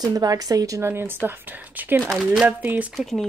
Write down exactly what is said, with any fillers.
in the bag, sage and onion stuffed chicken. I love these, quick and easy.